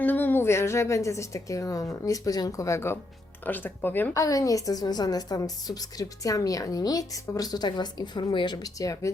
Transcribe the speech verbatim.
No bo mówię, że będzie coś takiego no, niespodziankowego, że tak powiem, ale nie jest to związane tam z subskrypcjami ani nic, po prostu tak Was informuję, żebyście wiedzieli.